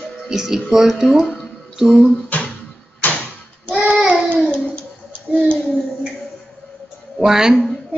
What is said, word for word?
is equal to two. one